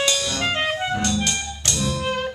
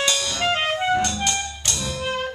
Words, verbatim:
(no speech)